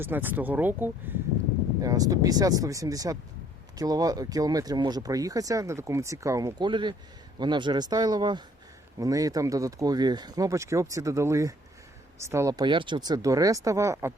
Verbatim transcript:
шістнадцятого року. сто п'ятдесят - сто вісімдесят кілометрів може проїхатися на такому цікавому кольорі. Вона вже рестайлова, в неї там додаткові кнопочки, опції додали, стала поярче. Це до рестова, а